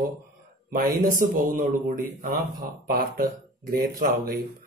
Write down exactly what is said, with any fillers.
minus പോകുന്നതോടുകൂടി ആ part greater ആവുകയും